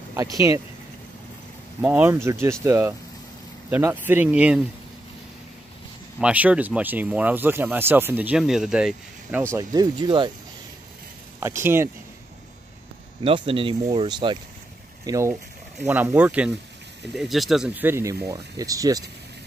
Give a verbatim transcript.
I can't, my arms are just, uh, they're not fitting in my shirt as much anymore. I was looking at myself in the gym the other day, and I was like, dude, you like, I can't, nothing anymore. It's like, you know, when I'm working, it, it just doesn't fit anymore. It's just,